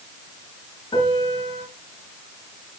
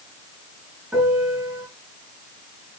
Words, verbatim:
(no speech)